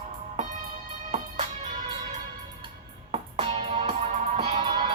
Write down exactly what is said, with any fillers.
(no speech)